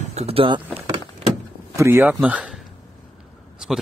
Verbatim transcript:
когда приятно